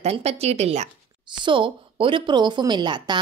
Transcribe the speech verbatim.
പറ്റിയിട്ടില്ല. സോ ഒരു പ്രൂഫുമില്ല